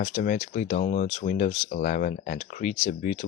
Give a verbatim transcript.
Automatically downloads Windows eleven and creates a bootable